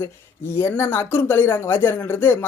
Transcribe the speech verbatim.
என்னென்ன அக்கறம் தலைகிறாங்க வாத்தியாருங்கன்றது